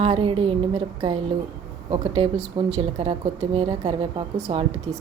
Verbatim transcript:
ఆరేడు ఎండుమిరపకాయలు, ఒక టేబుల్ స్పూన్ జీలకర్ర, కొత్తిమీర, కరివేపాకు, సాల్ట్ తీసుకు